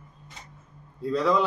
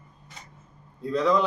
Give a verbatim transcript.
ఈ విధవల